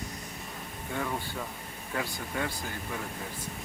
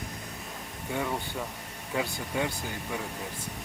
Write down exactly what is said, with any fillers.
Терлося, терся, терся і перетерся.